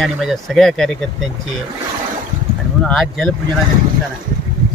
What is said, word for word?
आणि माझ्या सगळ्या कार्यकर्त्यांची आणि म्हणून आज जलपूजनाच्या निमित्तानं